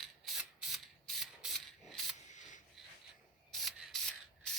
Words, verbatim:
(no speech)